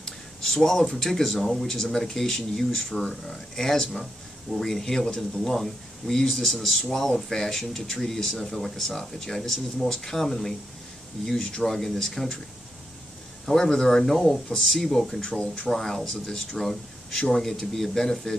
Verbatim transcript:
Swallowed fluticasone, which is a medication used for uh, asthma, where we inhale it into the lung, we use this in a swallowed fashion to treat eosinophilic esophagitis, and is the most commonly used drug in this country. However, there are no placebo-controlled trials of this drug showing it to be a benefit